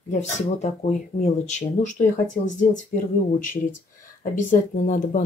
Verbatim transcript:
для всего такой мелочи. Ну, что я хотела сделать в первую очередь? Обязательно надо банку